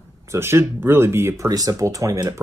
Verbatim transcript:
So it should really be a pretty simple twenty minute process.